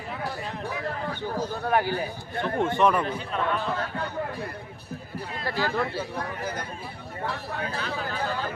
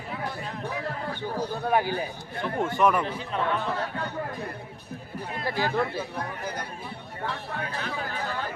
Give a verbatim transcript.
চকু শর্ট হ'ব